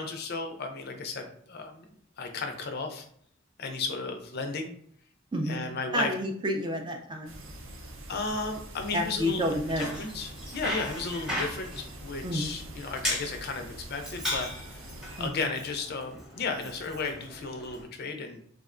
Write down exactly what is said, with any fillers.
months or so, I mean, like I said, um, I kind of cut off any sort of lending, Mhm. and my How wife, did he treat you at that time um, I mean, it was after a you told little him no? different. Yeah, yeah, it was a little different, Mhm. which, you know, I, I guess I kind of expected, but again, I just, um, yeah, in a certain way, I do feel a little betrayed, and